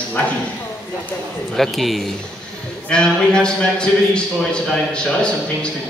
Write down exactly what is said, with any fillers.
Lucky. Lucky. And we have some activities for you today in the show, some things to